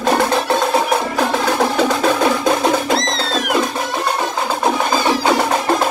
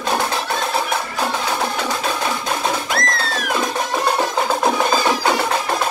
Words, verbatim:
(no speech)